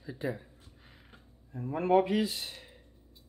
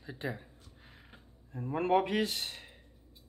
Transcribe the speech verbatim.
right there. And one more piece.